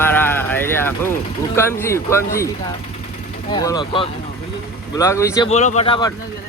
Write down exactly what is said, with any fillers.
હુકમજી હુકમજી બોલો તો બ્લોગ વિશે બોલો ફટાફટ.